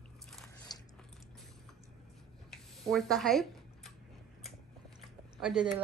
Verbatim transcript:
Worth the hype? Or did they